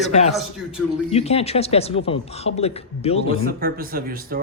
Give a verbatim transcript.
trespass. You to leave. You can't trespass people from a public building. Well, what's the purpose of your store?